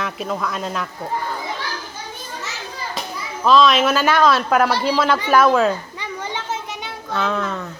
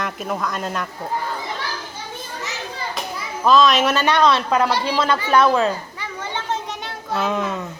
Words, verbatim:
kinuhaan na nako. Oh, ingon na naon para maghimo nag flour. Ma'am, wala ko kanang ko. Ah.